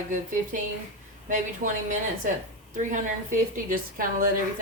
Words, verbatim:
a good fifteen, maybe twenty minutes at three hundred fifty, just to kind of let everything